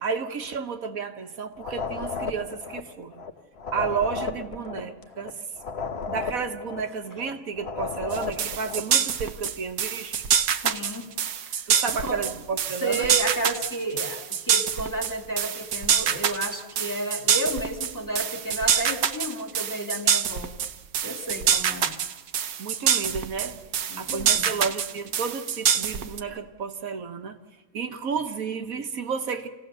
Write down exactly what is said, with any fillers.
Aí o que chamou também a atenção, porque tem umas crianças que foram. A loja de bonecas, daquelas bonecas bem antigas de porcelana, que fazia muito tempo que eu tinha visto. Uhum. Tu sabe aquelas de porcelana? Sei, aquelas que, que quando a gente era pequeno, eu acho que era, eu mesmo, quando era pequena, até eu tinha uma que eu ganhei da minha avó. Eu sei como é. Muito lindas, né? Após nessa loja tinha todo tipo de boneca de porcelana. Inclusive, se você